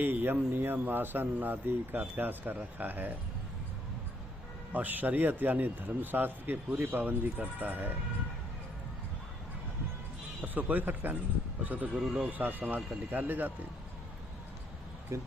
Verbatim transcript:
यम नियम आसन आदि का अभ्यास कर रखा है और शरीयत यानी धर्मशास्त्र की पूरी पाबंदी करता है, उसको कोई खटका नहीं। उसको तो गुरु लोग साथ समाज कर निकाल ले जाते हैं।